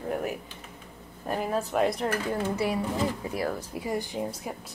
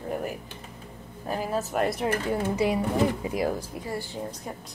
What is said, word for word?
really. I mean, that's why I started doing the day in the life videos, because James kept